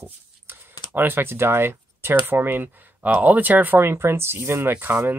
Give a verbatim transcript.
Unexpected Die, Terraforming. Uh, all the Terraforming prints, even the commons,